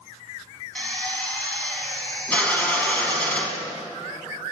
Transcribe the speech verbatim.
(no speech)